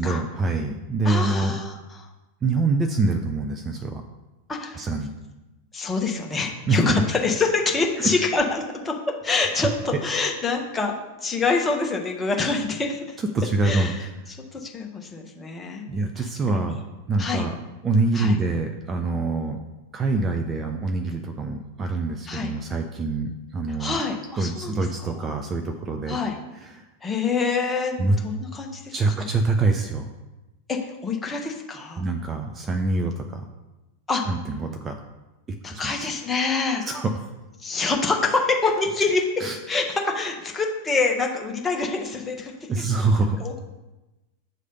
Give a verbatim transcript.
で、はい。で、あの、ああ。日本で積んでると思うんですね、それは。あ、さすがに。そうですよね。良かったです。現地からだと、ちょっとえ。なんか違いそうですよね、具が取れて。ちょっと違うかも。ちょっと違うかもしれないですね。いや、実は確かに。はい。なんかおにぎはい。りで、あの、海外で、あの、おにぎりとかもあるんですけはい。ども、最近、あの、はい。あ、ドイツドイそうなんですか。ツとかそういうところで。はい。へえ、むっどんな感じですか？ちゃくちゃ高いっすよ。え、おいくらですか？なんかさんユーロとか、さんてんあ。ごとかいったりします。高いですね。そう。いや、高いおにぎり。なんか作って、なんか売りたいぐらいですよねとか言って。そう。なんかお